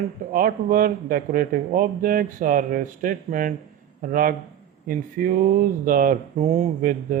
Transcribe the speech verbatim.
artwork, decorative objects, or statement rug infuse the room with